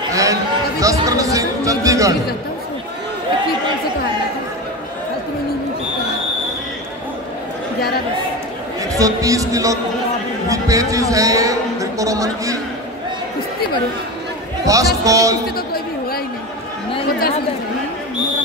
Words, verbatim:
and Jaskarn Singh, Chandigarh. एक सौ तीस किलो की पेचीज है ये ग्रीको रोमन की। फर्स्ट बॉल तो कोई भी हुआ ही नहीं।